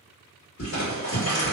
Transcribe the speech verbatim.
(no speech)